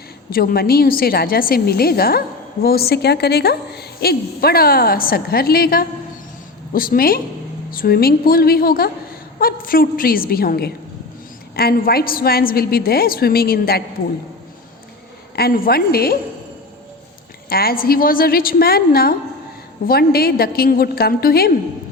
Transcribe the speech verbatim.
जो मनी उसे राजा से मिलेगा वो उससे क्या करेगा, एक बड़ा सा घर लेगा, उसमें स्विमिंग पूल भी होगा और फ्रूट ट्रीज भी होंगे. And white स्वैन्स will be there swimming in that pool. And one day, as he was a rich man now, one day the king would come to him